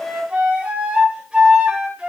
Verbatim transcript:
(no speech)